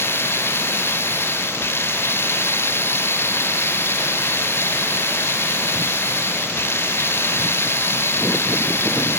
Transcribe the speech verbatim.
(no speech)